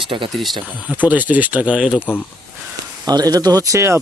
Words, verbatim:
টাকা তিরিশ টাকা পঁচিশ তিরিশ টাকা এরকম। আর এটা তো হচ্ছে